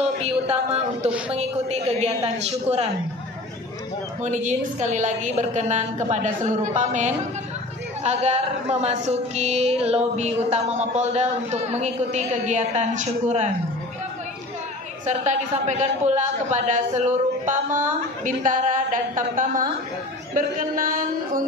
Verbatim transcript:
Lebih utama untuk mengikuti kegiatan syukuran. Mohon izin sekali lagi berkenan kepada seluruh pamen agar memasuki lobi utama Mapolda untuk mengikuti kegiatan syukuran. Serta disampaikan pula kepada seluruh Pama, Bintara, dan Tamtama berkenan untuk